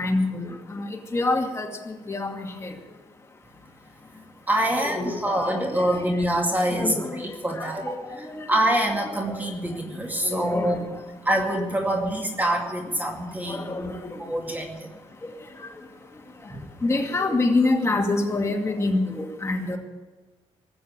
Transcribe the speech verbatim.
mindful. Uh, it really helps me clear my head. I have heard uh, vinyasa is great for that. I am a complete beginner, so I would probably start with something more gentle. They have beginner classes for everything too, and uh,